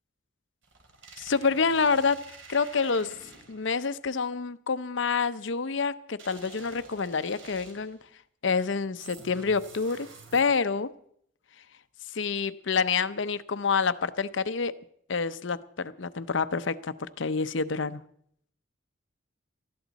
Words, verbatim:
Súper bien, la verdad. Creo que los meses que son con más lluvia, que tal vez yo no recomendaría que vengan, es en septiembre y octubre, pero si planean venir como a la parte del Caribe, es la, per- la temporada perfecta porque ahí sí es verano.